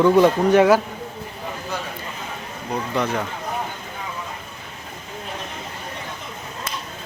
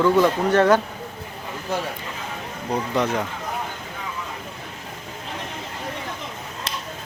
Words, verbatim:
গরুগুলা কোন জায়গার? বোটবাজার।